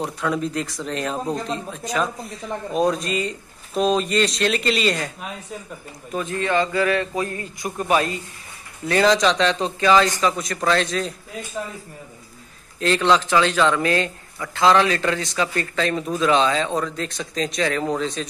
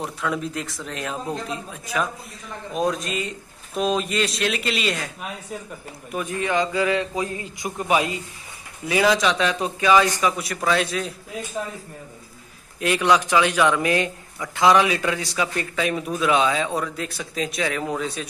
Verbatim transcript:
और थन भी देख रहे हैं आप, बहुत ही अच्छा। और जी तो ये सेल के लिए है। हाँ, ये सेल करते हैं। तो जी अगर कोई इच्छुक भाई लेना चाहता है तो क्या इसका कुछ प्राइस है? एक चालीस में भाई, एक लाख चालीस हजार में अठारह लीटर इसका पीक टाइम दूध रहा है। और देख सकते हैं चेहरे मोहरे से